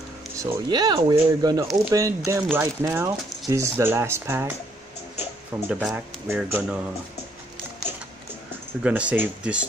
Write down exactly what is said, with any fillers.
So yeah, we're gonna open them right now. This is the last pack from the back. We're gonna we're gonna save this